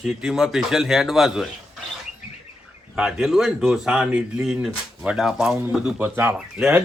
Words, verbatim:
સિટીમાં સ્પેશિયલ હેડવાસ હોય, ખાધેલું હોય ને ઢોસા ને ઇડલી ને વડાપાઉં ને બધું પચાવા લે